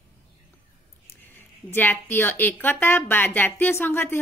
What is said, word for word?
জাতীয় একতা বা জাতীয় সংহতি